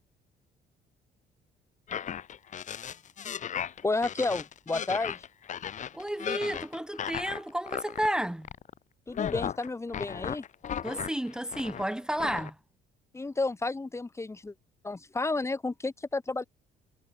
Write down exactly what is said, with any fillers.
Oi, Raquel, boa tarde. Oi, Vitor, quanto tempo? Como você tá? Tudo bem? Você tá me ouvindo bem aí? Tô sim, tô sim, pode falar. Então, faz um tempo que a gente não se fala, né? Com o que que você tá trabalhando?